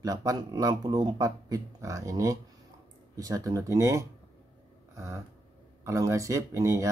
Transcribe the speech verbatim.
delapan enam puluh empat bit. Nah ini bisa download ini. Nah, kalau nggak sip ini ya.